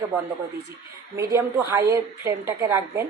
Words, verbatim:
বন্ধ করে দিয়েছি। মিডিয়াম টু হাইয়ের ফ্লেমটাকে রাখবেন।